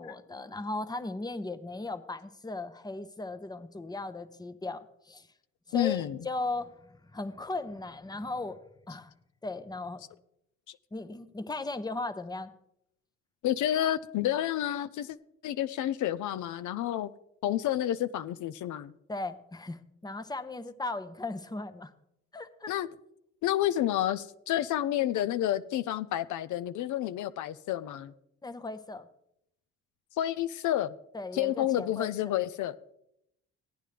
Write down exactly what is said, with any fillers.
我的，然后它里面也没有白色、黑色这种主要的基调，所以就很困难。嗯、然后我啊，对，然后你你看一下，你觉得画的怎么样？我觉得很漂亮啊，这是一个山水画吗？然后红色那个是房子是吗？对，然后下面是倒影，看得出来吗？那那为什么最上面的那个地方白白的？你不是说你没有白色吗？那是灰色。灰色，对，天空的部分是灰色。